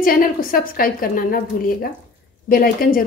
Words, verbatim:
channel को subscribe करना ना भूलिएगा, बेल आइकन जरूर